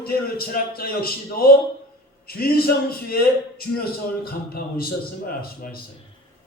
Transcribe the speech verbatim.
루테르 철학자 역시도 주의 성수의 중요성을 간파하고 있었음을 알 수가 있어요.